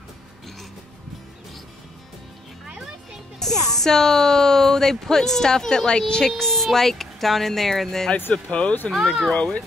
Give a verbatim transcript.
So they put stuff that like chicks like down in there, and then I suppose, and then they grow it.